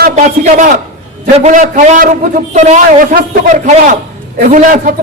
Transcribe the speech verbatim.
বাসি খাবার যেগুলো খাওয়ার উপযুক্ত নয়, অস্বাস্থ্যকর খাবার, এগুলা ছাত্র